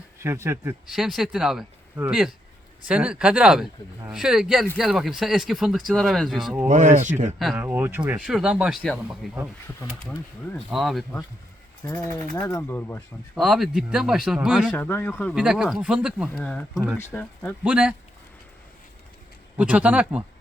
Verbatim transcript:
Şemsettin. Şemsettin abi. Evet. Bir. Senin ben, Kadir abi. Ha. Şöyle gel gel bakayım. Sen eski fındıkçılara benziyorsun. Ha, o Bayağı eski. eski. Ha, o çok eski. Şuradan başlayalım bakayım. Abi şu tanaklarını söyleyeyim mi? Abi. Ee, nereden doğru başlamış? Abi dipten başlamış. Buyurun. Aşağıdan yukarı doğru. Bir dakika var. Bu fındık mı? Ee, fındık evet. işte. Evet. Bu ne? Bu, bu çotanak fındık. mı?